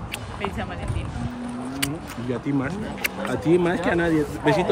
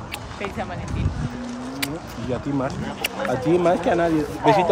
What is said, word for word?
Yatimar. Yatimar. Allí más que a nadie. Besito.